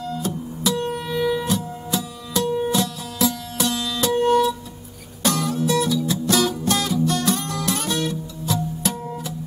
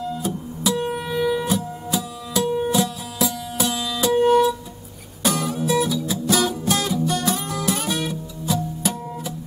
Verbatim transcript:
(no speech)